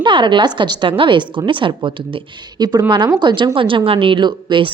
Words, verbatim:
అర గ్లాస్ ఖచ్చితంగా వేసుకుని సరిపోతుంది. ఇప్పుడు మనము కొంచెం కొంచెంగా నీళ్లు వేసు